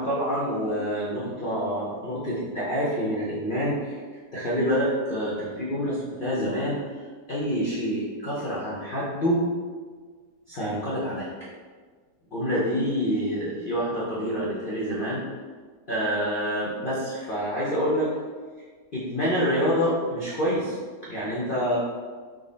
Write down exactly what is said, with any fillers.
طبعًا نقطة نقطة التعافي من الإدمان، تخلّي بالك آه، كان في جملة سمعتها زمان: "أي شيء كثر عن حدُّه سينقلب عليك." الجملة دي في واحدة قديرة قالتها لي زمان. آآ بس، فعايز أقول لك إدمان الرياضة مش كويس، يعني أنت